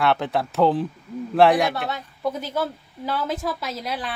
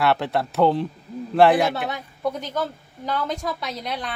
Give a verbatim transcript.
พาไปตัดผมน่าอยากจะปกติก็น้องไม่ชอบไปอยู่แล้วล่ะ